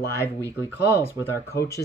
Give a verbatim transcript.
live weekly calls with our coaches